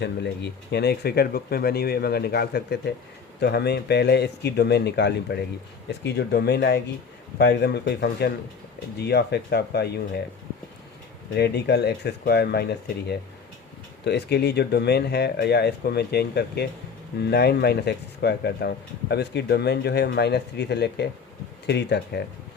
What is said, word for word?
मिलेगी, यानी एक फिगर बुक में बनी हुई हम अगर निकाल सकते थे तो हमें पहले इसकी डोमेन निकालनी पड़ेगी। इसकी जो डोमेन आएगी, फॉर एग्जांपल कोई फंक्शन जी ऑफ एक्स आपका यूँ है, radical x square minus three है, तो इसके लिए जो डोमेन है, या इसको मैं चेंज करके नाइन माइनस एक्स स्क्वायर करता हूँ। अब इसकी डोमेन जो है माइनस थ्री से लेके थ्री तक है,